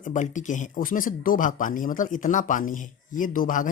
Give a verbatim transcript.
बाल्टी के हैं, उसमें से दो भाग पानी है, मतलब इतना पानी है, ये दो भाग है।